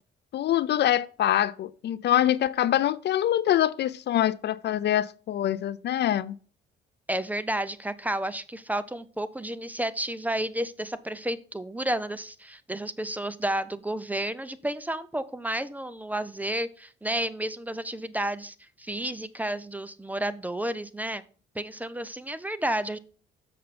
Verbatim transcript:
Tudo é pago, então a gente acaba não tendo muitas opções para fazer as coisas, né? É verdade, Cacau. Acho que falta um pouco de iniciativa aí desse- dessa prefeitura, né, das- dessas pessoas da- do governo, de pensar um pouco mais no, no lazer, né, e mesmo das atividades físicas dos moradores, né? Pensando assim, é verdade.